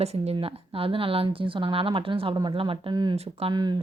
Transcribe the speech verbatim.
செஞ்சுருந்தேன். அதுவும் நல்லா இருந்துச்சுன்னு சொன்னாங்க. நான் தான் மட்டன் சாப்பிட மாட்டேன்ல, மட்டன் சுக்கான்னு